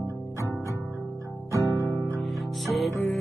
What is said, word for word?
Sitting